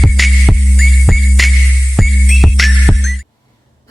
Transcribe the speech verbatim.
(no speech)